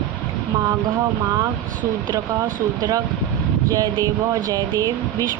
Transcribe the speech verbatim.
माघः Magh, शूद्रकः Shudraka, जयदेवः Jaydev, Vishnu